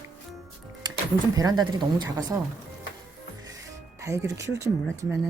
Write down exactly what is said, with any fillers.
요즘 베란다들이 너무 작아서 다육이를 키울 줄 몰랐지만은